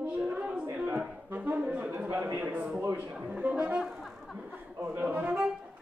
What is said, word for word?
Shit, I'm gonna stand back. There's, there's about to be an explosion. Oh no.